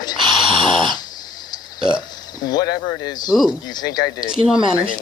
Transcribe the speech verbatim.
Whatever it is Ooh. you think I did, you know manners.